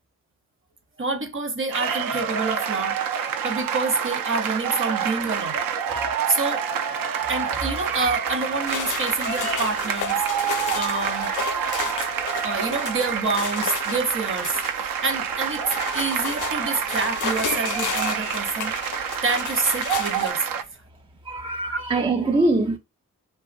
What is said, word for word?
Not because they are incapable of not, but because they are running from being alone. So, and you know, uh, alone means facing their partners, um, uh, you know, their wounds, their fears, and and it's easier to distract yourself with another person than to sit with yourself. I agree.